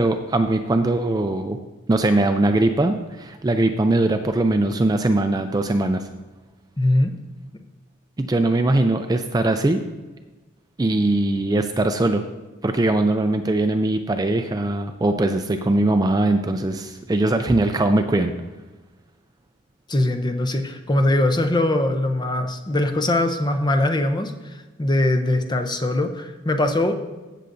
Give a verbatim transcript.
A mí cuando, no sé, me da una gripa, la gripa me dura por lo menos una semana, dos semanas. Ujú. Y yo no me imagino estar así y estar solo, porque digamos, normalmente viene mi pareja o pues estoy con mi mamá, entonces ellos al fin y al cabo me cuidan. Sí, sí, entiendo, sí. Como te digo, eso es lo, lo más, de las cosas más malas, digamos, de, de estar solo. Me pasó